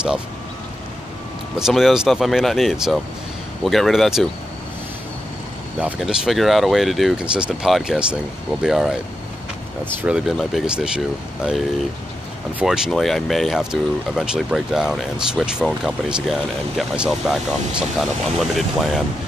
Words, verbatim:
stuff. But some of the other stuff I may not need, so we'll get rid of that too. Now, if I can just figure out a way to do consistent podcasting, we'll be all right. That's really been my biggest issue. I, unfortunately, I may have to eventually break down and switch phone companies again and get myself back on some kind of unlimited plan.